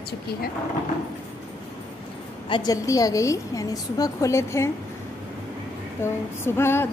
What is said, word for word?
चुकी है। आज जल्दी आ गई, यानी सुबह खोले थे तो सुबह